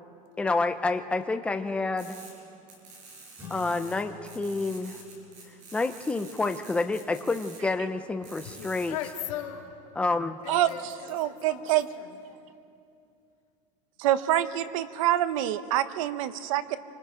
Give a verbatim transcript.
you know, I, I, I think I had uh, nineteen, nineteen points because I did I couldn't get anything for straight. Um, so, so Frank, you'd be proud of me. I came in second